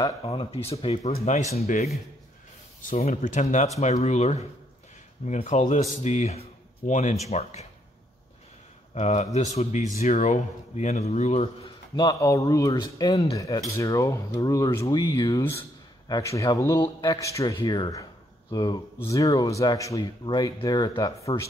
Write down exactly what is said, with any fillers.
on a piece of paper, nice and big. So I'm going to pretend that's my ruler. I'm going to call this the one inch mark. Uh, this would be zero, the end of the ruler. Not all rulers end at zero. The rulers we use actually have a little extra here. The zero is actually right there at that first